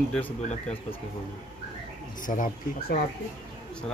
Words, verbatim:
डेढ़ से दो लाख के आसपास में होगी। सर आपकी सर आपकी